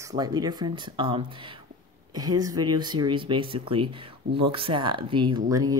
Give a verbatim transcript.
slightly different. Um, his video series basically looks at the lineage